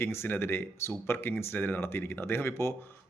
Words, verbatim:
കിങ്സിനെതിരെ super കിങ്സിനെതിരെ നടത്തിയിരിക്കുന്നത്. അദ്ദേഹം ഇപ്പോൾ